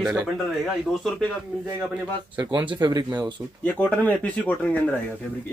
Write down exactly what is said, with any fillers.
इसका बंडल रहेगा, ये दो सौ रुपए का मिल जाएगा अपने पास। सर कौन से फैब्रिक में है वो सूट? ये कॉटन में, पीसी कॉटन के अंदर आएगा फैब्रिक।